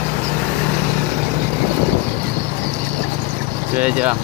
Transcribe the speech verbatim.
Ghê chưa?